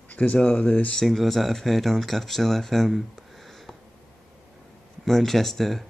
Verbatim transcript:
because all the singles that I've heard on Capital F M Manchester